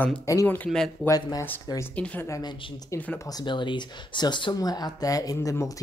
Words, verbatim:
Um, anyone can wear the mask. There is infinite dimensions, infinite possibilities. So somewhere out there in the multi